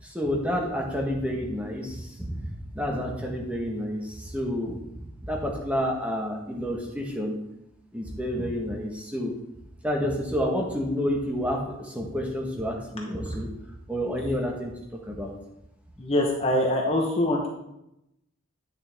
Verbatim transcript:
So that's actually very nice. That's actually very nice. So that particular uh, illustration is very very nice. So that just so I want to know if you have some questions to ask me also, or any other thing to talk about. Yes, I, I also want